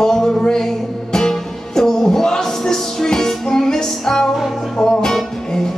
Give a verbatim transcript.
All the rain that will wash the streets will miss out all the pain.